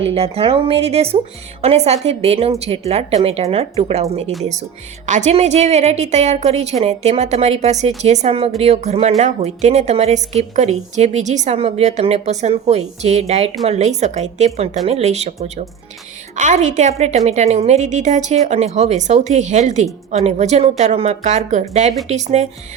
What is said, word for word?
લીલા ધાણા ઉમેરી દેશું અને સાથે બે નંગ જેટલા ટમેટાના ટુકડા ઉમેરી દેશું। આજે મેં જે વેરાયટી તૈયાર કરી છે ને તેમાં તમારી પાસે જે સામગ્રીઓ ઘરમાં ના હોય તેને તમારે સ્કીપ કરી જે બીજી સામગ્રીઓ તમને પસંદ હોય જે ડાયટમાં લઈ શકાય તે પણ તમે લઈ શકો છો। આ રીતે આપણે ટમેટાને ઉમેરી દીધા છે અને હવે સૌથી હેલ્ધી અને વજન ઉતારવામાં કારગર ડાયાબિટીસને